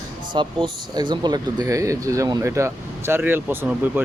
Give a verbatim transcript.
Suppose example একটা দেখাই, যে যেমন এটা চার রিয়াল পঁচানব্বই পয়সা।